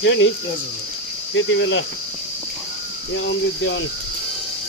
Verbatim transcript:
थियो नि त्यति बेला यहाँ अमृत देवान